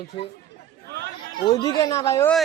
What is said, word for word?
ওইদিকে না ভাই, ওই